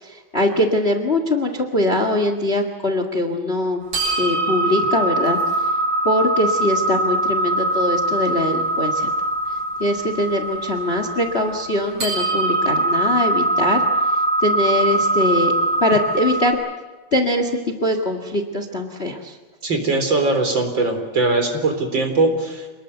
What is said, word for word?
Hay que tener mucho, mucho cuidado hoy en día con lo que uno eh, publica, ¿verdad? Porque sí está muy tremendo todo esto de la delincuencia. Tienes que tener mucha más precaución de no publicar nada, evitar tener este, para evitar tener ese tipo de conflictos tan feos. Sí, tienes toda la razón, pero te agradezco por tu tiempo.